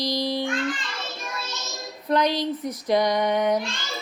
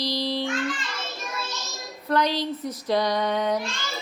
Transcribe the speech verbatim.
Flying sister.